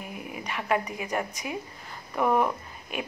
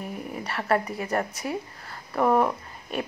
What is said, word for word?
ঢাকার দিকে যাচ্ছি। তো এই